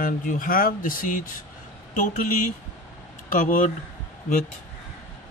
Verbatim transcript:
and you have the seats totally covered with